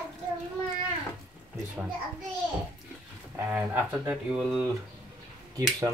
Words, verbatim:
This one. And after that you will keep some